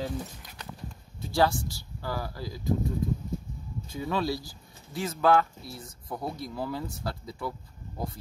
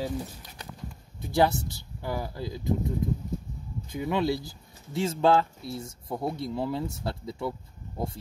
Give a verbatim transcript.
um, to just uh, to, to, to, to your knowledge, this bar is for hogging moments at the top of